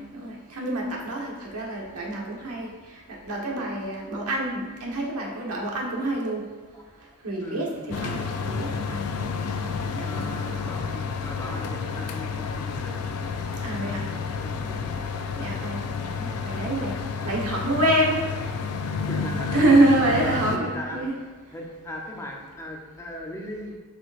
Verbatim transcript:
Theo như mà tập đó thì thật ra là đoạn nào cũng hay. Và cái bài Bảo Anh, em thấy cái bài của đội Bảo Anh cũng hay luôn. Regret thì à đây à. Dạ đấy là lại thật của em. Bài đấy là thật. À cái bài à, à,